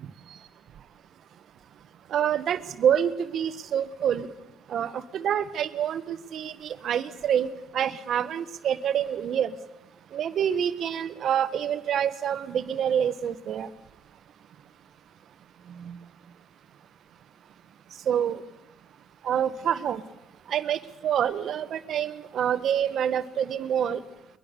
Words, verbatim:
Uh, that's going to be so cool. Uh, after that, I want to see the ice rink. I haven't skated in years. Maybe we can uh, even try some beginner lessons there. So, uh, haha, I might fall, uh, but I'm uh, game and after the mall.